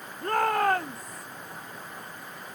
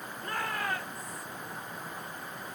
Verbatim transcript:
Run!